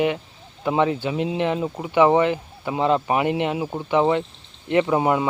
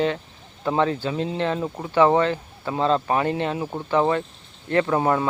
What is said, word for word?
તમારી જમીનને અનુકૂળતા હોય, તમારા પાણીને અનુકૂળતા હોય એ પ્રમાણમાં